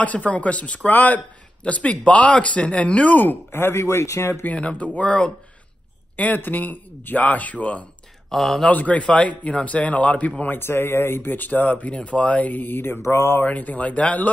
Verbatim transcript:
Boxing Friend Request, subscribe. Let's speak boxing. And new heavyweight champion of the world, Anthony Joshua. Um, that was a great fight. You know what I'm saying? A lot of people might say, hey, he bitched up. He didn't fight. He, he didn't brawl or anything like that. Look.